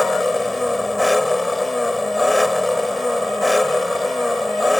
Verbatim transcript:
(no speech)